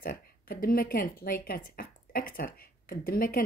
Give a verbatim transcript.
اكثر، قد ما كانت لايكات اكثر، قد ما كانت